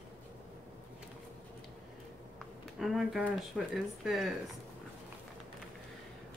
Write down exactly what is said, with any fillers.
Oh my gosh, what is this?